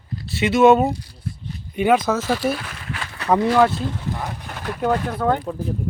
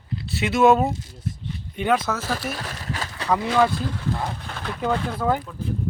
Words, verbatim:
সিধুবাবু, inner সাথে সাথে আমিও আছি, দেখতে পাচ্ছেন সবাই।